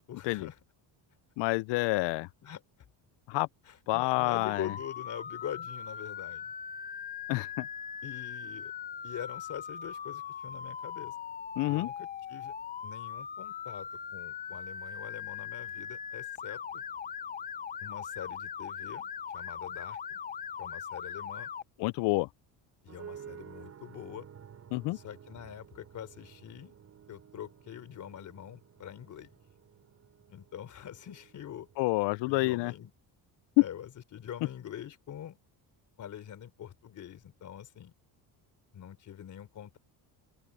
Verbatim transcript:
Entendi. Mas é Não não é rapaz. bigodudo, né, o bigodinho, na verdade. E e eram só essas duas coisas que tinham na minha cabeça. Eu Uhum. nunca tive nenhum contato com com Alemanha ou alemão na minha vida, exceto uma série de TV chamada Dark, que é uma série alemã Muito boa. e é uma série muito boa, Uhum. só que na época que eu assisti, eu troquei o idioma alemão para inglês. Então assisti o Pô, o ajuda aí, idioma né. em é, eu assisti o idioma em inglês com com a legenda em português, então assim, não tive nenhum contato.